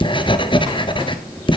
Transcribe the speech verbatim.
(no speech)